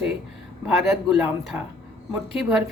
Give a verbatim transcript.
से भारत गुलाम था। मुट्ठी भर